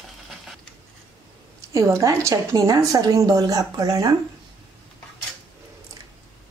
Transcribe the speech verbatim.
ಇವಾಗ ಚಟ್ನಿನ ಸರ್ವಿಂಗ್ ಬೌಲ್ಗೆ ಹಾಕೊಳ್ಳೋಣ.